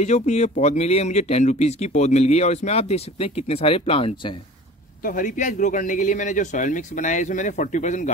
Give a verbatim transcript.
ये जो मुझे पौध मिली है मुझे टेन रुपीज की पौध मिल गई और इसमें आप देख सकते हैं कितने सारे प्लांट्स हैं। तो हरी प्याज ग्रो करने के लिए मैंने जो सॉइल मिक्स बनाया है इसमें मैंने फोर्टी परसेंट